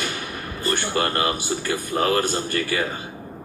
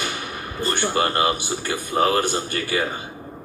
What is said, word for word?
पुष्पा नाम सुन के फ्लावर समझे क्या?